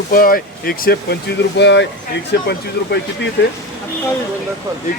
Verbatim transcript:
रुपये एकशे पंचवीस रुपये एकशे पंचवीस रुपये किती इथे